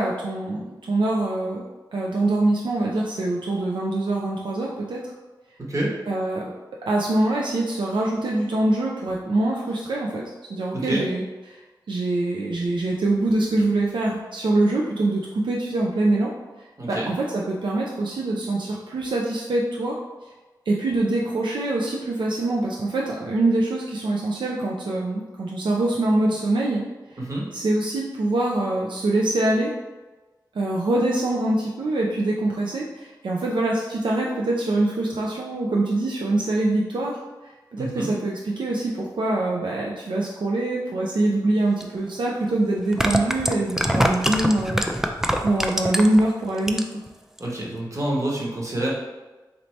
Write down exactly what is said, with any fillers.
Heu, ton ton heure, heu heu, d'endormissement, on va dire, c'est autour de vingt-deux heures-vingt-trois heures peut-être. OK. Heu, à ce moment-là, essayer de se rajouter du temps de jeu pour être moins frustré, en fait. Se dire: «OK, OK. j'ai j'ai j'ai j'ai été au bout de ce que je voulais faire sur le jeu», plutôt que de te couper, tu sais, en plein élan. Bah, OK. en fait, ça peut te permettre aussi de te sentir plus satisfait de toi et puis de décrocher aussi plus facilement. Parce qu'en fait, une des choses qui sont essentielles quand, hem, quand ton cerveau se met en mode sommeil, Mmh mh. c'est aussi de pouvoir, heu, se laisser aller, heu, redescendre un petit peu et puis décompresser. Et en fait, voilà, si tu t'arrêtes peut-être sur une frustration ou comme tu dis, sur une série de victoires, Mmh peut-être que mh. ça peut expliquer aussi pourquoi, heu, bah, tu vas scroller pour essayer d'oublier un petit peu ça, plutôt que d'être détendu et de faire le zoom, heu, dans dans la bonne humeur pour aller au lit, quoi. OK, donc toi, en gros, tu me conseillerais